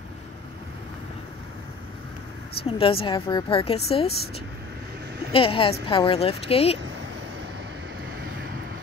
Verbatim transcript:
This one does have rear park assist. It has power lift gate.